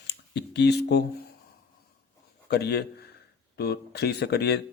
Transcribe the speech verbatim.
इक्कीस को करिए तो थ्री से करिए